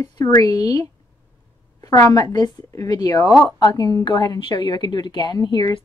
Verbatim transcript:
three from this video. I can go ahead and show you. I can do it again. Here's